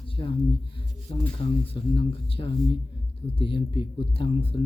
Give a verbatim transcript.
gacchami, sanghang saranang gacchami, tutiyampi buddhang saranang